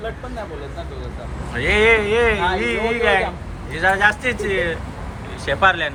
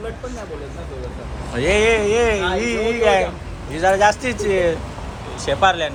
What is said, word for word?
ये ये ये ही काय ही जरा जास्तीच शेपारल्या